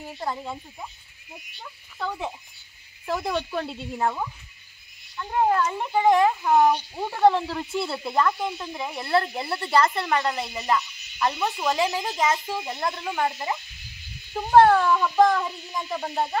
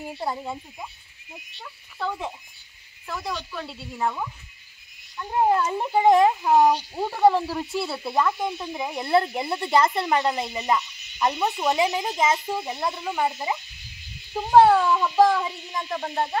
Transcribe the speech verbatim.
ಅಂತ ನನಗೆ ಅನಿಸುತ್ತೆ. ನೆಕ್ಸ್ಟ್ ಸೌದೆ ಸೌದೆ ಒತ್ಕೊಂಡಿದ್ದೀವಿ ನಾವು. ಅಂದರೆ ಹಳ್ಳಿ ಕಡೆ ಊಟದಲ್ಲಿ ಒಂದು ರುಚಿ ಇರುತ್ತೆ. ಯಾಕೆ ಅಂತಂದರೆ ಎಲ್ಲರೂ ಎಲ್ಲದು ಗ್ಯಾಸಲ್ಲಿ ಮಾಡಲ್ಲ ಇಲ್ಲೆಲ್ಲ. ಆಲ್ಮೋಸ್ಟ್ ಒಲೆ ಮೇಲೂ ಗ್ಯಾಸು ಎಲ್ಲದರಲ್ಲೂ ಮಾಡ್ತಾರೆ. ತುಂಬ ಹಬ್ಬ ಹರಿದಿನ ಅಂತ ಬಂದಾಗ